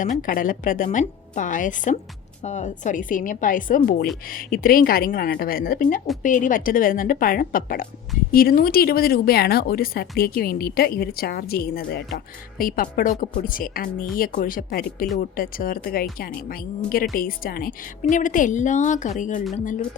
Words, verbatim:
പ്രഥമൻ, കടലപ്രഥമൻ, പായസം, sorry സേമിയ പായസവും ബോളി, ഇത്രയും കാര്യങ്ങളാണ് കേട്ടോ വരുന്നത്. പിന്നെ ഉപ്പേരി, വറ്റൽ വരുന്നുണ്ട്, പഴം, പപ്പടം. ഇരുന്നൂറ്റി ഇരുപത് രൂപയാണ് ഒരു സദ്യയ്ക്ക് വേണ്ടിയിട്ട് ഇവർ ചാർജ് ചെയ്യുന്നത് കേട്ടോ. അപ്പോൾ ഈ പപ്പടമൊക്കെ പൊടിച്ച് ആ നെയ്യൊക്കെ ഒഴിച്ച പരിപ്പിലോട്ട് ചേർത്ത് കഴിക്കാനേ ഭയങ്കര ടേസ്റ്റാണ്. പിന്നെ ഇവിടുത്തെ എല്ലാ കറികളിലും നല്ലൊരു